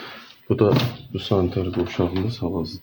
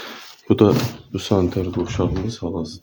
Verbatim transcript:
Bu da bu sanitar qovşağımız hal-hazırda.